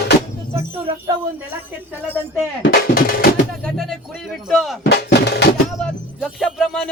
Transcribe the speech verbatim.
ತೊಟ್ಟು ರಕ್ತವು ನೆಲಕ್ಕೆ ಚೆಲ್ಲದಂತೆ ಘಟನೆ ಕುಡಿದ್ಬಿಟ್ಟು ಯಾವ ಲಕ್ಷ ಪ್ರಮಾಣ